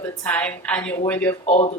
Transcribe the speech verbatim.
the time and you're worthy of all the